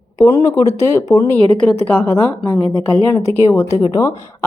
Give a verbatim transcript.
பொண்ணு கொடுத்து பொண்ணு எடுக்கிறதுக்காக தான் நாங்கள் இந்த கல்யாணத்துக்கே ஒத்துக்கிட்டோம்.